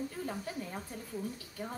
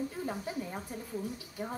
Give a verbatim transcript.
En ulempe er at telefonen ikke har